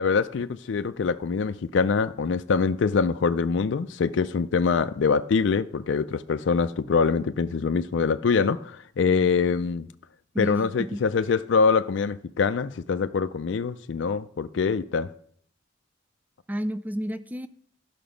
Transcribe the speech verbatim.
La verdad es que yo considero que la comida mexicana, honestamente, es la mejor del mundo. Sé que es un tema debatible, porque hay otras personas, tú probablemente pienses lo mismo de la tuya, ¿no? Em, pero no sé, quizás si has probado la comida mexicana, si estás de acuerdo conmigo, si no, ¿por qué y tal? Ay, no, pues mira que